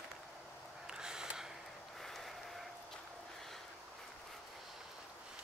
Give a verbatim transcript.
(no speech)